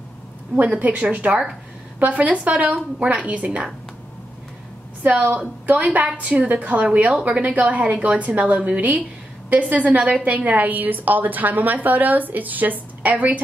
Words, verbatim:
when the picture is dark. But for this photo, we're not using that. So going back to the color wheel, we're going to go ahead and go into Mellow Moody. This is another thing that I use all the time on my photos. It's just every time